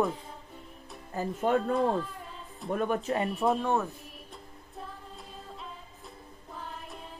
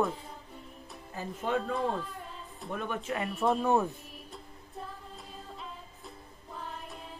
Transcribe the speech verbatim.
N for nose. बोलो बच्चों, N for nose.